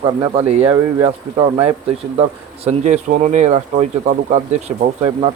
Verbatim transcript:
करण्यात आले। यावेळी व्यासपीठावर नायब तहसीलदार संजय सोनोने, राष्ट्रवादीचे तालुका अध्यक्ष भाऊसाहेब नाट